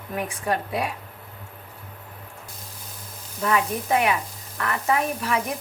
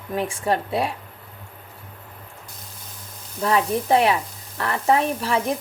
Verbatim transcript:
Mix करते. भाजी तयार. आता ही भाजी